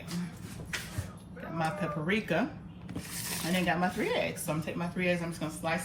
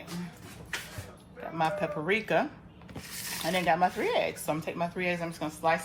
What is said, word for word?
Got my paprika. And then got my three eggs. So I'm gonna take my three eggs, I'm just gonna slice